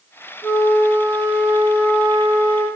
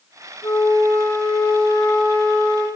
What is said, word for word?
(no speech)